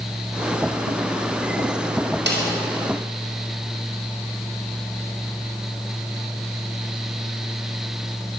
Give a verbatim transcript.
(no speech)